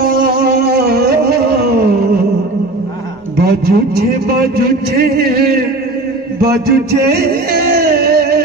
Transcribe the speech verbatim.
बाजू छे बाजू छे बाजू छे